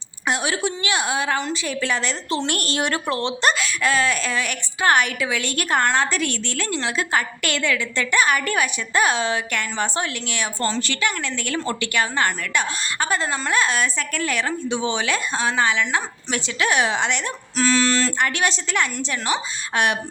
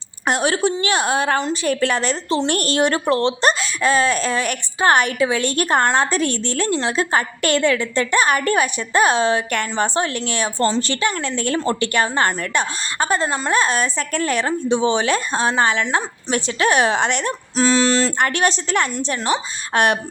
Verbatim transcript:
ഒരു കുഞ്ഞ് റൗണ്ട് ഷേപ്പിൽ, അതായത് തുണി ഈ ഒരു ക്ലോത്ത് എക്സ്ട്രാ ആയിട്ട് വെളിക്ക് കാണാത്ത രീതിയിൽ നിങ്ങൾക്ക് കട്ട് ചെയ്ത് എടുത്തിട്ട് അടിവശത്ത് ക്യാൻവാസോ അല്ലെങ്കിൽ ഫോം ഷീറ്റ് അങ്ങനെ എന്തെങ്കിലും ഒട്ടിക്കാവുന്നതാണ് കേട്ടോ. അപ്പോൾ അത് നമ്മൾ സെക്കൻഡ് ലെയറും ഇതുപോലെ നാലെണ്ണം വെച്ചിട്ട്, അതായത് അടിവശത്തിൽ അഞ്ചെണ്ണവും